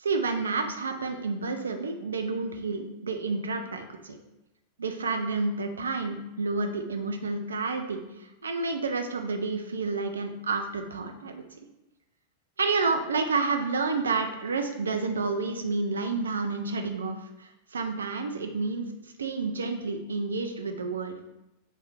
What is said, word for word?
See, when naps happen impulsively, they don't heal, they interrupt, I could say. They fragment the time, lower the emotional clarity, and make the rest of the day feel like an afterthought, I would say. And you know, like I have learned that rest doesn't always mean lying down and shutting off. Sometimes it means staying gently engaged with the world.